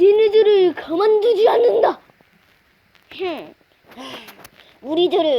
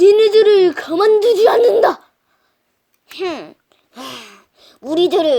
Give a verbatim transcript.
니네들을 가만두지 않는다. 흠, 우리들을